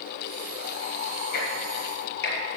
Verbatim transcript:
(no speech)